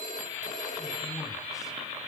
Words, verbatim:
(no speech)